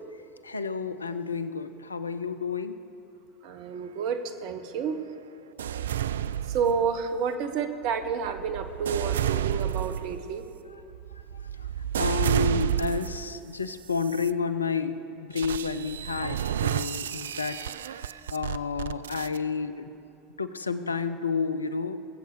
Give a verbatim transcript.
Hello, I'm doing good. How are you doing? I'm good, thank you. So, what is it that you have been up to or thinking about lately? Um, I was just pondering on my break when we had that uh, I took some time to, you know,